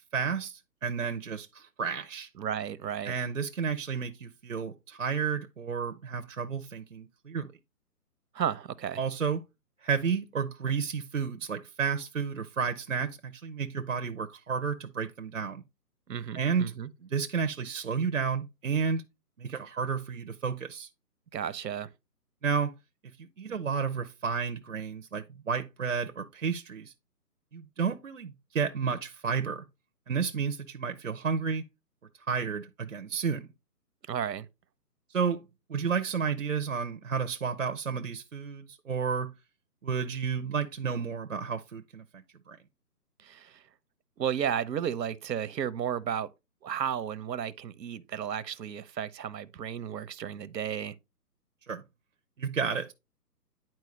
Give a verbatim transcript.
fast and then just crash. Right, right. And this can actually make you feel tired or have trouble thinking clearly. Huh, okay. Also, heavy or greasy foods like fast food or fried snacks actually make your body work harder to break them down. Mhm, And mhm. this can actually slow you down and make it harder for you to focus. Gotcha. Now, if you eat a lot of refined grains like white bread or pastries, you don't really get much fiber. And this means that you might feel hungry or tired again soon. Alright. So, would you like some ideas on how to swap out some of these foods, or would you like to know more about how food can affect your brain? Well, yeah, I'd really like to hear more about how and what I can eat that'll actually affect how my brain works during the day. Sure, you've got it.